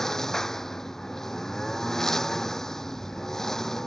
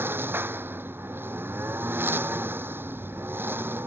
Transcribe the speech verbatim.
(no speech)